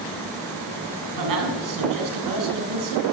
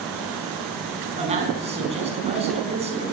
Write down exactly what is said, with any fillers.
About suggest most of its